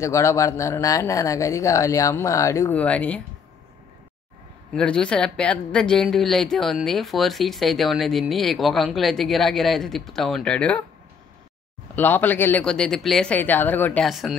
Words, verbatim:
గొడవ పడుతున్నారు. నాన్న నాకు అది కావాలి, అమ్మ అడుగు అని. ఇక్కడ చూసారా పెద్ద జైంట్ వీల్ అయితే ఉంది, ఫోర్ సీట్స్ అయితే ఉన్నాయి. దీన్ని ఒక అంకుల్ అయితే గిరా గిరా అయితే తిప్పుతూ ఉంటాడు. లోపలికి వెళ్ళే కొద్ది అయితే ప్లేస్ అయితే అదరగొట్టేస్తుంది.